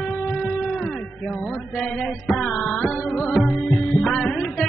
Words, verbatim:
क्यों तरसाओ अंत